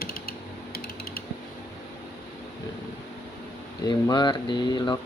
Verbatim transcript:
Gamer di lock.